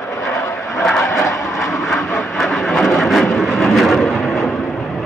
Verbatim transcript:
(no speech)